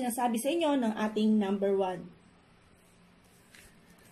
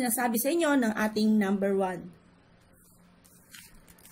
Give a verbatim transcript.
Nasabi sa inyo ng ating number one.